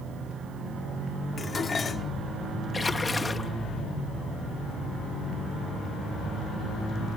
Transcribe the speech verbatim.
(no speech)